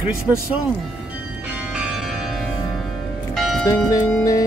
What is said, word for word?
Christmas song. Ding, ding, ding.